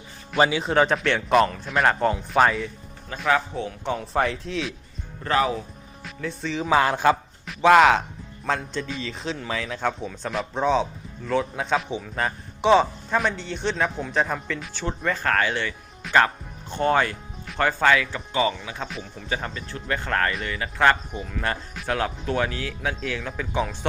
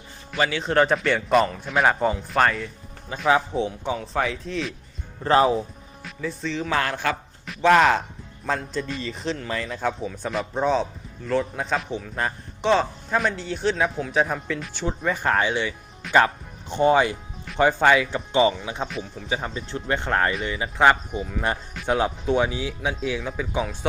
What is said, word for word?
วันนี้คือเราจะเปลี่ยนกล่องใช่ไหมล่ะกล่องไฟนะครับผมกล่องไฟที่เราได้ซื้อมานะครับว่ามันจะดีขึ้นไหมนะครับผมสำหรับรอบรถนะครับผมนะก็ถ้ามันดีขึ้นนะผมจะทำเป็นชุดไว้ขายเลยกับคอยคอยไฟกับกล่องนะครับผมผมจะทำเป็นชุดไว้ขายเลยนะครับผมนะสำหรับตัวนี้นั่นเองนะเป็นกล่อง